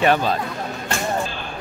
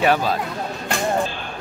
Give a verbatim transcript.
क्या बात।